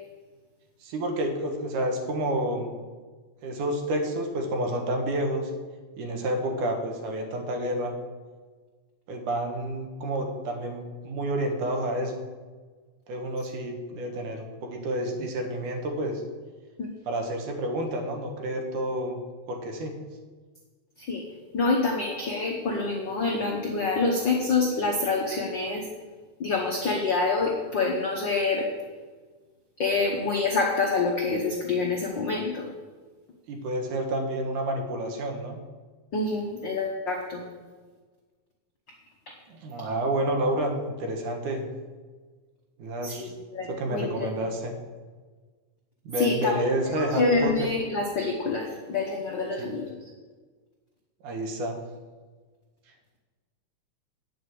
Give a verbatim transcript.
Sí, porque, o sea, es como esos textos, pues como son tan viejos y en esa época pues había tanta guerra, pues van como también muy orientados a eso. Entonces uno sí debe tener un poquito de discernimiento, pues, para hacerse preguntas, ¿no? No creer todo porque sí. Sí, no, y también que por lo mismo de la antigüedad de los textos, las traducciones, digamos que al día de hoy pueden no ser eh, muy exactas a lo que se escribe en ese momento. Y puede ser también una manipulación, ¿no? Ujú, exacto. Ah, bueno, Laura, interesante. Sí, Esas, eso que me muy interesante. recomendaste. Ve- Sí, también Veré ese de tengo que Harry Potter. verme las películas del Señor de los Sí, Anillos. ahí está.